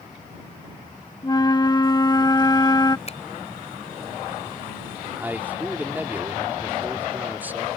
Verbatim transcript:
I threw the nebula at the fourth wall, sir.